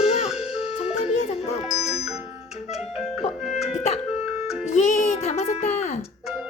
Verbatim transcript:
정답이야, 정답. 어, 됐다. 예, 다 맞았다.